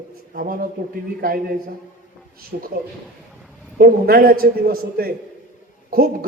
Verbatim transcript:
आम्हाला तो टीव्ही काय द्यायचा, सुख. पण उन्हाळ्याचे दिवस होते, खूप